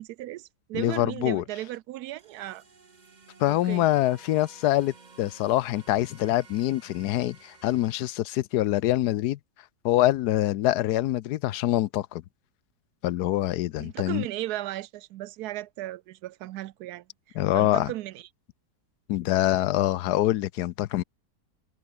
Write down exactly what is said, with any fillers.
نسيت الاسم ليفر مين ليفر ليفربول. ده ليفربول يعني اه فهم اوكي في ناس سألت صلاح انت عايز تلعب مين في النهائي، هل مانشستر سيتي ولا ريال مدريد؟ هو قال لا ريال مدريد عشان انتقد. فاللي هو ايه ده انت انتقم من ايه بقى معلش عشان بس في حاجات مش بفهمها لكم يعني اه. فانتقم من ايه ده اه هقول لك ينتقم